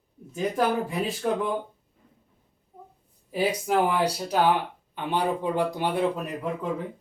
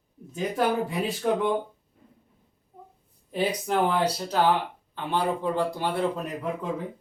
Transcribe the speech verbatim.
যেহেতু আমরা ভ্যানিশ করব এক্স না ওয়াই, সেটা আমার ওপর বা তোমাদের ওপর নির্ভর করবে।